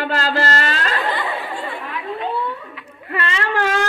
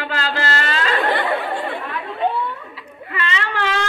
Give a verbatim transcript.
Baba. Aduh, halo.